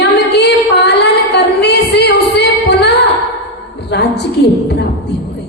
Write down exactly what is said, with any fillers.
नियम के पालन करने से उसे पुनः राज्य की प्राप्ति हो गई।